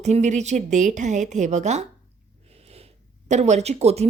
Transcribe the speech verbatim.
कोथिंबिरीचे देठ आहेत हे बघा. तर वरची कोथिंबीर